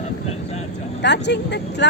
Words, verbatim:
Touching the cloud.